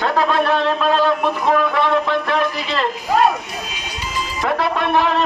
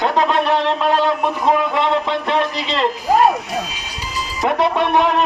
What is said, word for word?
పెద్ద పంజాని మండలం ముత్తుకూరు గ్రామ పంచాయతీకి పెద్ద పంజాని